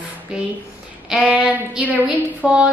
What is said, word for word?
okay? And either windfall